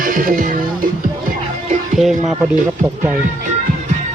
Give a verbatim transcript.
เพลงมาพอดีครับตกใจ